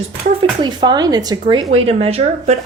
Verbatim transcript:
It's perfectly fine. It's a great way to measure, but